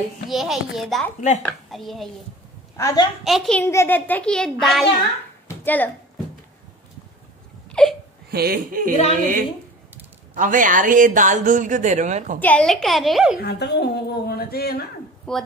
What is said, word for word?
ये है ये दाल ले, और ये है ये। आजा एक हिंट दे देते कि ये दाल है। चलो अबे यार ये दाल दूल क्यों दे रहे हो मेरे को? चल कर। हाँ तो वो होना चाहिए ना।